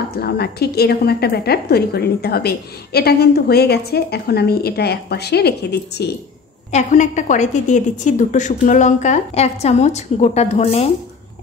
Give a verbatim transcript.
পাতলাও না, ঠিক এরকম একটা ব্যাটার তৈরি করে নিতে হবে। এটা কিন্তু হয়ে গেছে, এখন আমি এটা এক পাশে রেখে দিচ্ছি। এখন একটা কড়াইতে দিয়ে দিচ্ছি দুটো শুকনো লঙ্কা, এক চামচ গোটা ধনে,